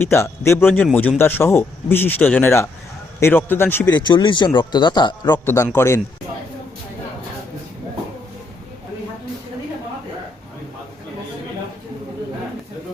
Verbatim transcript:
পিতা দেবরঞ্জন মজুমদার সহ বিশিষ্টজনেরা। এই রক্তদান শিবিরে চল্লিশ জন রক্তদাতা রক্তদান করেন।